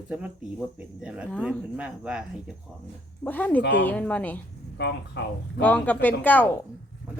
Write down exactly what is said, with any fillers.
จะมาตีว่าเป็นแต่ละตัวมันมากว่าให้เจ้าของนะบ่ท่านได้ตีมันบ่เนี่ยกองเข่ากองก็เป็นเก้ามัน